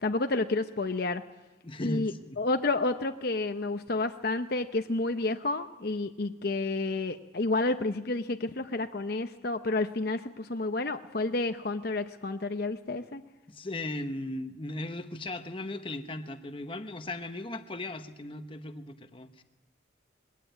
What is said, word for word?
tampoco te lo quiero spoilear. Y Sí. otro, otro que me gustó bastante, que es muy viejo y, y que igual al principio dije qué flojera con esto, pero al final se puso muy bueno, fue el de Hunter x Hunter. ¿Ya viste ese? Sí, no he escuchado, tengo un amigo que le encanta, pero igual, me, o sea, mi amigo me ha spoileado, así que no te preocupes, pero